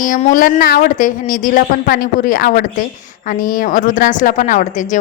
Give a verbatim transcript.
मुलांना आवडते, निधीला पण पाणीपुरी आवडते आणि रुद्रांशला पण आवडते.